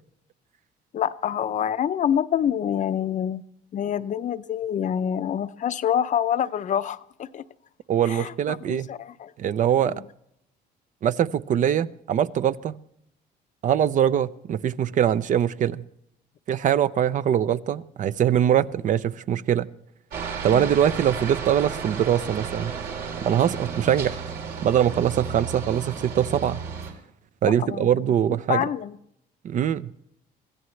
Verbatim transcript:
لأ، هو يعني عامةً يعني هي الدنيا دي يعني ما فيهاش راحة ولا بالراحة هو المشكلة ما في فيش إيه؟ أي حاجة. اللي هو مثلا في الكلية عملت غلطة هنقص درجات، مفيش مشكلة، ما عنديش أي مشكلة. في الحياة الواقعية هغلط غلطة هيسحب المرتب، ماشي مفيش مشكلة. طب أنا دلوقتي لو فضلت أغلط في الدراسة مثلا، ما أنا هسقط مش هنجح. بدل ما أخلصها في خمسة أخلصها في ستة وسبعة. فدي بتبقى لأ، برضو حاجة. بتتعلم. امم